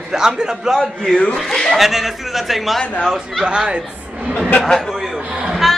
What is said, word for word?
I'm gonna vlog you, and then as soon as I take mine out, she hides. Hi, who are you?